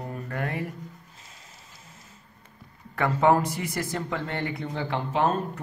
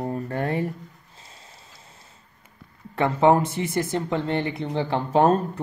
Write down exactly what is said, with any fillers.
Nile. Compound सी से simple मैं लिख लूँगा कंपाउंड